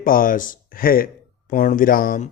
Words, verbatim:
पास है पूर्ण विराम